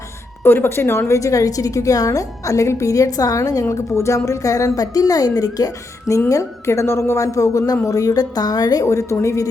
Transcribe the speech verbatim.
ഒരു പക്ഷേ non veg കഴിച്ചിരിക്കുകയാണ്, അല്ലെങ്കിൽ പീരിയഡ്സ് ആണ്, ഞങ്ങൾക്ക് പൂജാമുറിയിൽ കയറാൻ പറ്റില്ല എന്നിരിക്കെ നിങ്ങൾ കിടന്നുറങ്ങുവാൻ പോകുന്ന മുറിയുടെ താഴെ ഒരു തുണി വിരി